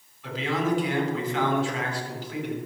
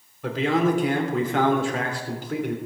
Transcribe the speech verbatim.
But beyond the camp, we found the tracks completely